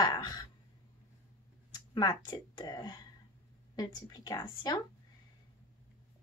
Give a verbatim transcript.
ma petite euh, multiplication.